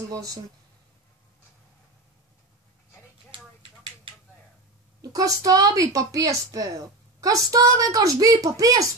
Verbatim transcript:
Olsun. Nu kas tā bija pa piespēli? Kas tā vienkārši bija pa piespēli?